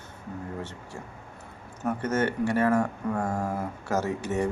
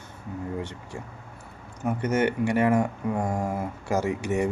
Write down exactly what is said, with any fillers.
യോജിപ്പിക്കാം. നമുക്കിത് ഇങ്ങനെയാണ് കറി ഗ്രേവി